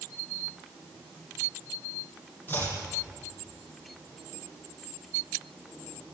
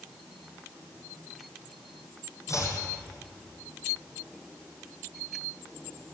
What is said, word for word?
(no speech)